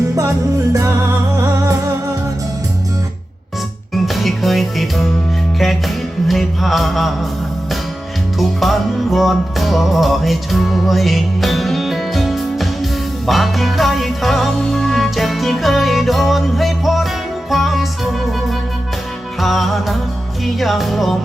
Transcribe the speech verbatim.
บันดาลที่เคยติดแค่คิดให้ผ่านทุกฝันวอนพ่อให้ช่วยบาปที่ใครทำเจ็บที่เคยโดนให้พ้นความสวยฐานะที่ยังลง